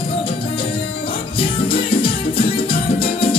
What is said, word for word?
(no speech)